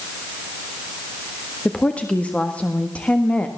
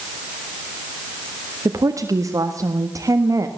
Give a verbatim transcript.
The Portuguese lost only ten men